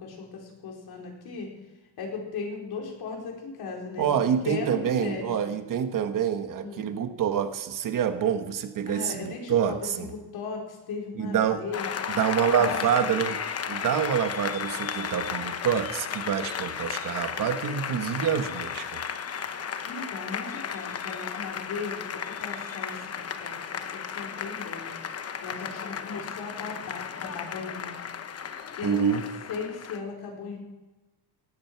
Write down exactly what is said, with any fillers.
O cachorro tá se coçando aqui, é que eu tenho dois porcos aqui em casa, né? Ó, e tem Pequeno e também, ó, médio. e tem também aquele Hum. Botox. Seria bom você pegar Ah, esse eu nem chegou nesse Botox Botox, teve e uma dar, vez. dar uma lavada no, dar uma lavada no seu quintal com Botox, que vai espantar os carrapatos e inclusive as moscas. Então, nem te conto, falei uma vez, eu fui passar esse Botox, eu sentei nele, e a cachorra começou a babar, a babar em mim. Eu não Uhum. sei se ela acabou